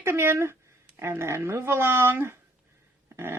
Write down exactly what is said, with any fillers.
them in and then move along.